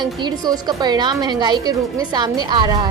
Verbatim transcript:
संकीर्ण सोच का परिणाम महंगाई के रूप में सामने आ रहा है।